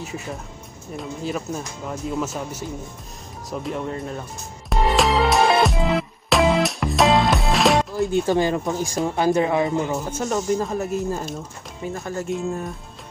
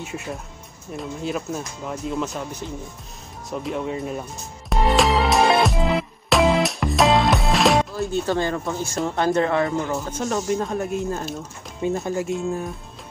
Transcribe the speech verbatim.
issue siya. Yan, mahirap na. Baka di ko masabi sa inyo. So, be aware na lang. Okay, dito meron pang isang Under Armour. Oh. At sa loob, may nakalagay na ano, may nakalagay na